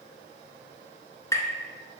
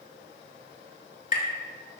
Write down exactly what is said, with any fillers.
(no speech)